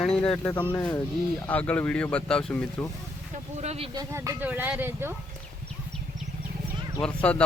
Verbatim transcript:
જાણી લે એટલે તમને હજી આગળ વિડીયો બતાવશું મિત્રો, તો પૂરો વિડીયો સાથે જોડાયા રહેજો. વરસાદ